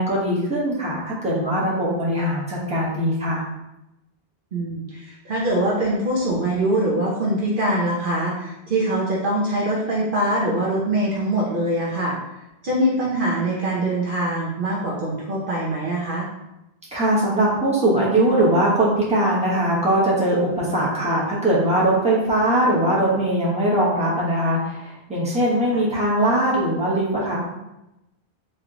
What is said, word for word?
ก็ดีขึ้นค่ะถ้าเกิดว่าระบบบริหารจัดการดีค่ะ อืมถ้าเกิดว่าเป็นผู้สูงอายุหรือว่าคนพิการล่ะคะที่เขาจะต้องใช้รถไฟฟ้าหรือว่ารถเมล์ทั้งหมดเลยอะค่ะจะมีปัญหาในการเดินทางมากกว่าคนทั่วไปไหมอะคะค่ะสำหรับผู้สูงอายุหรือว่าคนพิการนะคะก็จะเจออุปสรรคค่ะถ้าเกิดว่ารถไฟฟ้าหรือว่ารถเมล์ยังไม่รองรับอะนะคะอย่างเช่นไม่มีทางลาดหรือว่าลิฟต์อะค่ะ